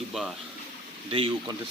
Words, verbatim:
Iba, they who contest